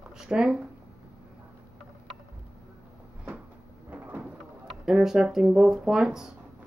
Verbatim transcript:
string, intersecting both points.